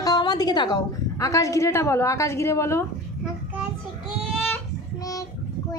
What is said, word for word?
তাকাও আমার দিকে তাকাও। আকাশ ঘিরেটা বলো, আকাশ ঘিরে বলো।